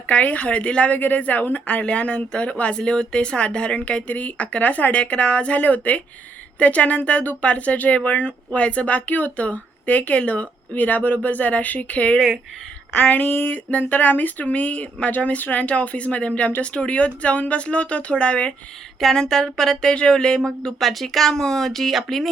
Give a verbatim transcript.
सकाळी हळदीला वगैरे जाऊन आल्यानंतर वाजले होते साधारण काहीतरी अकरा साडे अकरा झाले होते. त्याच्यानंतर दुपारचं जेवण व्हायचं बाकी होतं ते केलं, विराबरोबर जराशी खेळले आणि नंतर आम्ही तुम्ही माझ्या मिस्टरांच्या ऑफिसमध्ये म्हणजे आमच्या स्टुडिओत जाऊन बसलो होतो थोडा वेळ. त्यानंतर परत ते जेवले. मग दुपारची कामं जी आपली